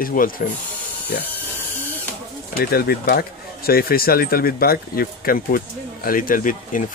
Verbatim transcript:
It's well trimmed, yeah. A little bit back. So if it's a little bit back, you can put a little bit in